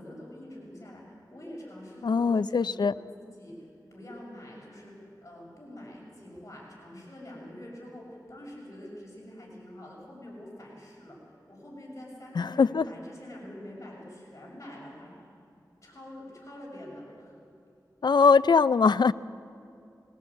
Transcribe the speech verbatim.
我也尝试过哦，确实。让自己不要买，就是呃不买计划，尝试了两个月之后，当时觉得就是心情还挺好的，后面我反噬了，我后面在三个月把之前两个月没买的全买了，还超超了点的。哦，这样的吗？